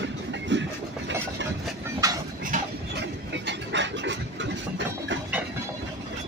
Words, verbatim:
(no speech)